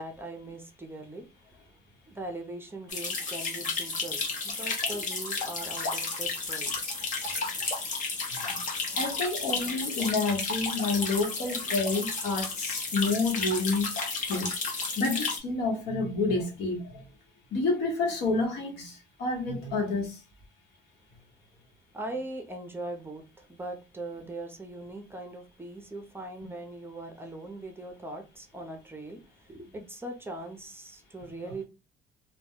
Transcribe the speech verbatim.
that I miss dearly. The elevation games can be simple, but the views are out of this world. I can only imagine my local train arts more rolling hills, but they still offer a good escape. Do you prefer solo hikes or with others? I enjoy both, but uh, there's a unique kind of peace you find when you are alone with your thoughts on a trail. It's a chance to really